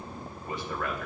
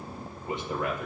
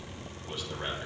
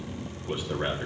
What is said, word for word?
was the Raptors.